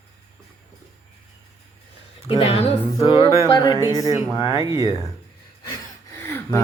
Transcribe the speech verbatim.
ഇതാണ് super dish. മാഗിയാ